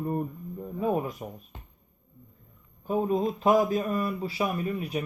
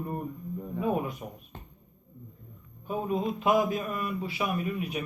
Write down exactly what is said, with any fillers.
Ne olursa olsun. Kavluhu tabi'un, bu şamilün li